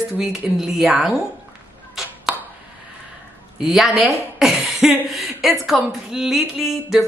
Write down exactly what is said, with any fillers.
week in Liang. Yeah, ne? It's completely different.